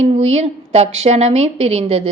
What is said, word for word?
உயிர் தக்ஷணமே பிரிந்தது.